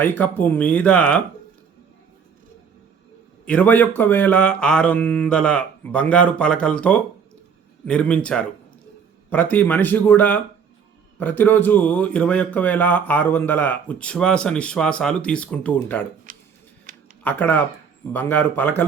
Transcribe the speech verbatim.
పైకప్పు మీద ఇరవై ఒక్క వేల ఆరు వందల బంగారు పలకలతో నిర్మించారు. ప్రతి మనిషి కూడా ప్రతిరోజు ఇరవై ఒక్క వేల ఆరు వందల ఉచ్ఛ్వాస నిశ్వాసాలు తీసుకుంటూ ఉంటాడు. అక్కడ బంగారు పలకలు